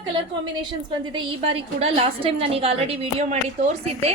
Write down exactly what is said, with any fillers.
Colour combinations ಬಂದಿದೆ ಈ ಬಾರಿ ಕೂಡ. ಲಾಸ್ಟ್ ಟೈಮ್ ನಾನು ಈಗ ಆಲ್ರೆಡಿ ವಿಡಿಯೋ ಮಾಡಿ ತೋರಿಸಿದ್ದೆ.